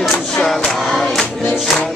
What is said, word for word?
Inshallah.